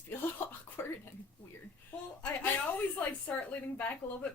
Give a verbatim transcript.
feel a little awkward and weird. Well, I, I always like start leaning back a little bit